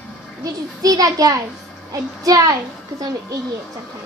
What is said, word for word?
Did you see that, guys? I died because I'm an idiot sometimes.